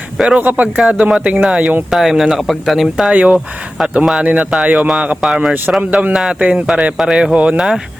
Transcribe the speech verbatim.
Pero kapag ka dumating na yung time na nakapagtanim tayo at umani na tayo mga ka-farmers, ramdam natin pare-pareho na